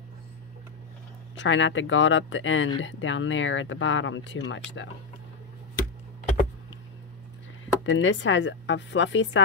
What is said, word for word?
Try not to gauge up the end down there at the bottom too much though. Then this has a fluffy side.